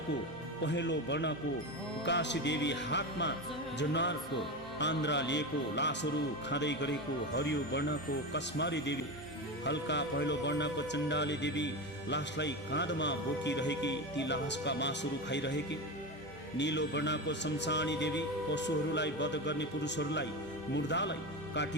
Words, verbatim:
को पहेँलो वर्णको काशी देवी हातमा जनारको आन्द्रा लिएको लासहरू खाँदै गरेको हरियो वर्णको कस्मारी देवी हल्का पहेँलो वर्णको चण्डाली देवी लासलाई काँधमा बोकिरहेकी ती लासका मासुहरू खाइरहेकी नीलो वर्णको शमशानी देवी पशुहरूलाई वध गर्ने पुरुषहरूलाई मुर्दालाई काटी